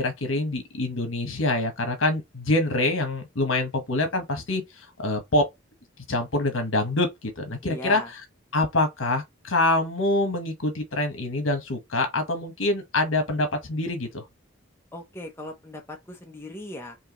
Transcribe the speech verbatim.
Kira-kira di Indonesia ya, karena kan genre yang lumayan populer kan pasti, eee, pop dicampur dengan dangdut gitu. Nah, kira-kira Iya. apakah kamu mengikuti tren ini dan suka atau mungkin ada pendapat sendiri gitu? Oke, kalau pendapatku sendiri ya